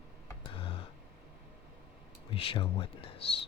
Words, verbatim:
uh, we shall witness.